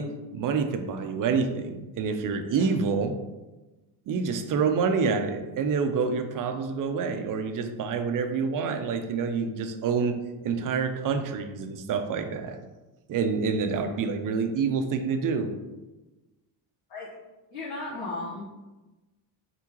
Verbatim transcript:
money can buy you anything. And if you're evil, you just throw money at it and it'll go, your problems will go away. Or you just buy whatever you want. Like, you know, you just own entire countries and stuff like that. And, and that would be like really evil thing to do. Like, you're not wrong.